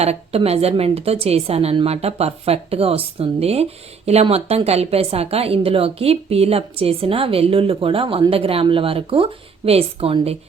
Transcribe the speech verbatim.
Correct మెజర్మెంట్తో చేశానన్నమాట. పర్ఫెక్ట్గా వస్తుంది. ఇలా మొత్తం కలిపేశాక ఇందులోకి పీలప్ చేసిన వెల్లుల్లి కూడా వంద గ్రాముల వరకు వేసుకోండి.